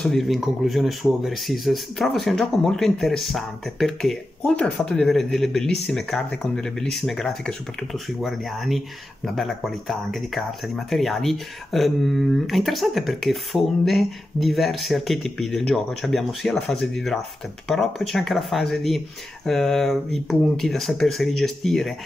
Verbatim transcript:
Posso dirvi in conclusione su Overseas, trovo sia un gioco molto interessante perché oltre al fatto di avere delle bellissime carte con delle bellissime grafiche, soprattutto sui guardiani, una bella qualità anche di carta, di materiali, um, è interessante perché fonde diversi archetipi del gioco. Cioè abbiamo sia la fase di draft, però poi c'è anche la fase di uh, i punti da sapersi rigestire,